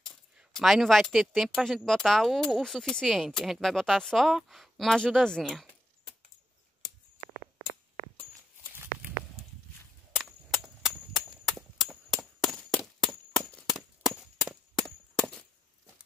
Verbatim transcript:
Mas não vai ter tempo pra gente botar o, o suficiente. A gente vai botar só uma ajudazinha.